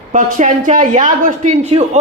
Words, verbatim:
पक्ष्यांच्या या गोष्टींची